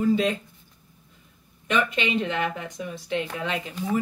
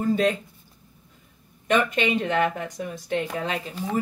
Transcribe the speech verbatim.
Moonday. Don't change that. That's a mistake. I like it. Moon